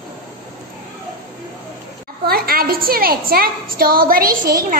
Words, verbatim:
അപ്പോൾ അടിച്ചു വെച്ച സ്ട്രോബെറി ഷേക്ക്